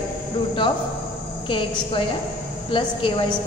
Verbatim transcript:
root of kx square plus ky square.